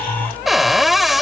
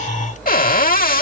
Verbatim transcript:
(no speech)